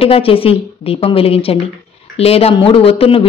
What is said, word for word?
గట్టిగా చేసి దీపం వెలిగించండి లేదా మూడు ఒత్తులను